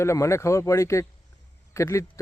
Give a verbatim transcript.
એટલે મને ખબર પડી કે કેટલી